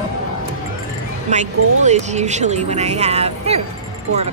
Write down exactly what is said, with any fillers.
My goal is usually when I have, they're more of a